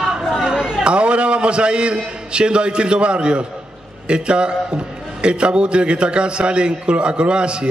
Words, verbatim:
Ahora vamos a ir yendo a distintos barrios. Esta, esta bote que está acá sale a Croacia.